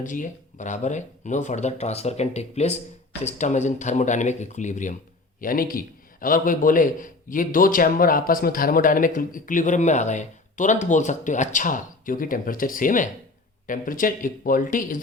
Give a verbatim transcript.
Energy है बराबर है no further transfer can take place, system is in thermodynamic equilibrium. यानी कि अगर कोई बोले ये दो चैम्बर आपस में थर्मोडायनेमिक इक्विलिब्रियम में आ गए हैं, तुरंत बोल सकते हो अच्छा क्योंकि टेम्परेचर सेम है, टेम्परेचर इक्वलिटी इज